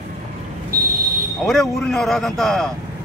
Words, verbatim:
ಅವರೇ ಊರಿನವರಾದಂಥ